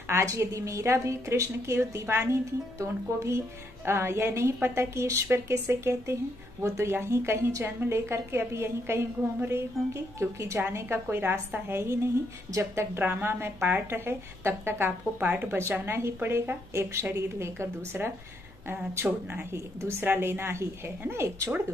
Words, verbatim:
आज यदि मीरा भी कृष्ण की दीवानी थी तो उनको भी यह नहीं पता कि ईश्वर किसे कहते हैं। वो तो यहीं कहीं जन्म लेकर के अभी यहीं कहीं घूम रही होंगी, क्योंकि जाने का कोई रास्ता है ही नहीं। जब तक ड्रामा में पार्ट है तब तक आपको पार्ट बजाना ही पड़ेगा। एक शरीर लेकर दूसरा छोड़ना ही, दूसरा लेना ही है, है ना, एक छोड़